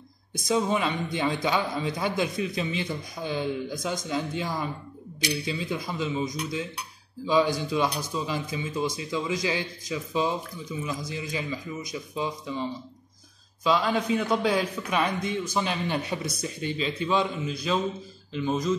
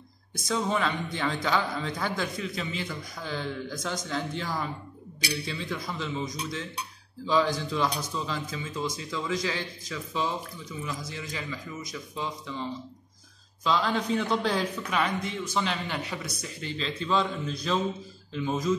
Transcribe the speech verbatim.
السبب هون عم عم عم يتعدل فيه الكمية الأساس اللي عندي إياها بكمية الحمض الموجودة. إذا أنتم لاحظتوا كانت كميته بسيطة ورجعت شفاف، مثل ما ملاحظين رجع المحلول شفاف تماما. فأنا فيني أطبق هالفكرة عندي وصنع منها الحبر السحري، باعتبار إنه الجو الموجود